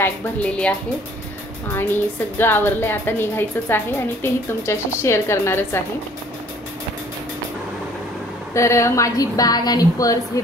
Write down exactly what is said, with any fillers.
Bag भरलेली आहे आणि सगळं आवरलंय, आता निघायचंच आहे आणि तेही तुमच्याशी शेअर करणारच आहे। तर माझी बॅग आणि पर्स हे